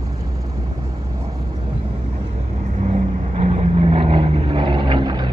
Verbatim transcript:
(no speech)